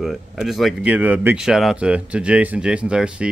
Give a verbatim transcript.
But I just like to give a big shout out to, to Jason, Jason's R C.